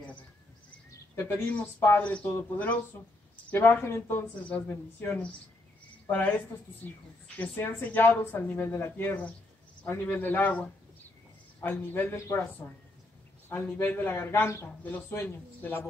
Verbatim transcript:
tierra. Te pedimos, Padre Todopoderoso, que bajen entonces las bendiciones para estos tus hijos, que sean sellados al nivel de la tierra, al nivel del agua, al nivel del corazón, al nivel de la garganta, de los sueños, de la voz.